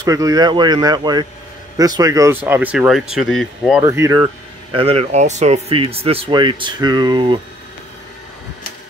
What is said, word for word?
squiggly that way and that way. This way goes obviously right to the water heater, and then it also feeds this way to